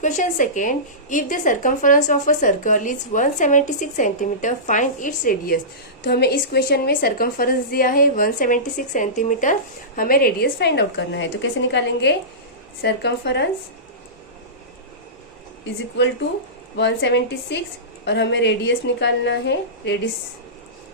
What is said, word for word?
Question second. If the circumference of a circle is one hundred seventy-six centimeter, find its radius. तो हमें इस question में circumference दिया है one hundred seventy-six सेंटीमीटर, हमें radius find out करना है. तो कैसे निकालेंगे? Circumference is equal to one hundred seventy-six और हमें रेडियस निकालना है. रेडियस